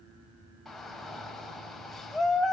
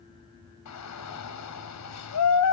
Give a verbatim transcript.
(no speech)